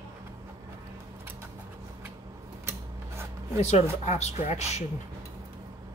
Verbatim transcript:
any sort of abstraction